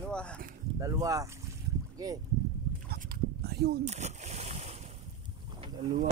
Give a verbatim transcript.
Dalawa. Dalawa. Okay. Ayun. Dalawa.